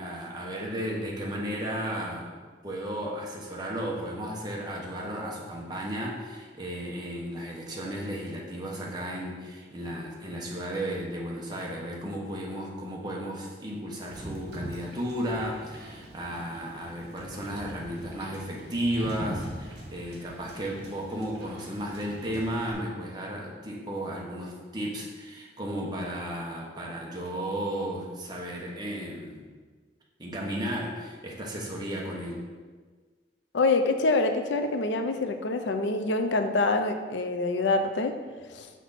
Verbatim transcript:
a, a ver de, de qué manera puedo asesorarlo o podemos hacer, ayudarlo a su campaña eh, en las elecciones legislativas acá en, en, la, en la ciudad de, de Buenos Aires, a ver cómo podemos, cómo podemos impulsar su candidatura, a, a ver cuáles son las herramientas más efectivas. Eh, capaz que vos, como conoces más del tema, me puedes dar tipo algunos tips como para, para yo saber eh, encaminar esta asesoría con él. Oye, qué chévere, qué chévere que me llames y recuerdes a mí. Yo encantada eh, de ayudarte.